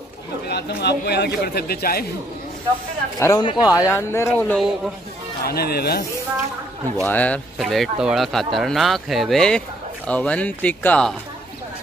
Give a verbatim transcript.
आपको यहाँ की प्रसिद्ध चाय। अरे उनको आ जाने दे रहा वो लोगों को आने दे रहा। वाह यार फ्लेट तो बड़ा खतरनाक है बे। अवंतिका